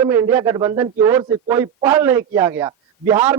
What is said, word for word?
में इंडिया गठबंधन की ओर से कोई पहल नहीं किया गया। बिहार